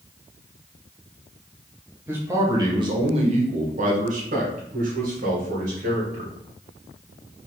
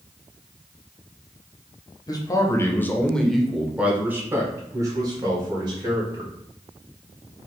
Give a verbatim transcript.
His poverty was only equaled by the respect which was felt for his character.